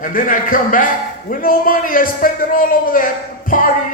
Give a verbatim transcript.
And then I come back with no money. I spent it all over that party.